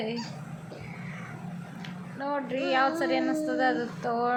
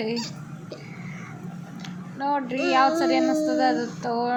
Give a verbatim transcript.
ನೋಡ್ರಿ ಯಾವ ಸರಿ ಅನ್ನಿಸ್ತದ ಅದು ತಗೋ